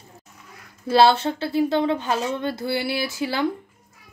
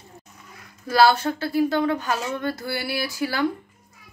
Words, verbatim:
লাউ শাকটা কিন্তু আমরা ভালোভাবে ধুয়ে নিয়েছিলাম।